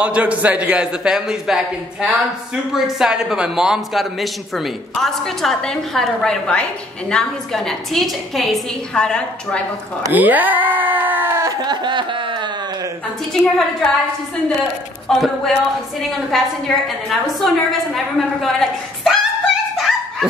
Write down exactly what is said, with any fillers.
All jokes aside, you guys, the family's back in town. Super excited, but my mom's got a mission for me. Oscar taught them how to ride a bike, and now he's gonna teach Casey how to drive a car. Yes! I'm teaching her how to drive. She's in the on the wheel. I'm sitting on the passenger, and then I was so nervous, and I remember going like, stop, stop, stop.